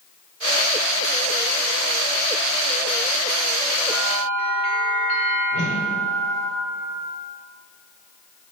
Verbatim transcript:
(no speech)